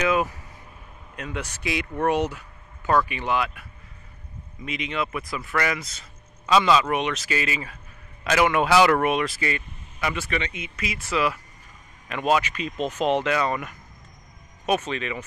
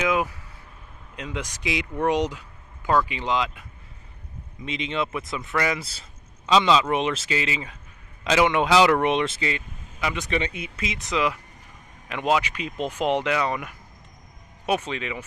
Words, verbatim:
In the Skate World parking lot, meeting up with some friends. I'm not roller skating. I don't know how to roller skate. I'm just gonna eat pizza and watch people fall down. Hopefully they don't